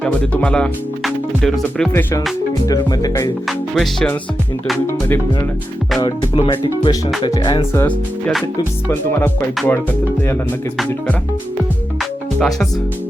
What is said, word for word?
त्यामध्ये तुम्हाला इंटरव्ह्यूचं प्रिपरेशन्स, इंटरव्ह्यूमध्ये काही क्वेश्चन्स, इंटरव्ह्यूमध्ये मिळणं डिप्लोमॅटिक क्वेश्चन्स, त्याचे ॲन्सर्स, याचे टिप्स पण तुम्हाला काही प्रोव्हाइड करतात. तर याला नक्कीच व्हिजिट करा. तर अशाच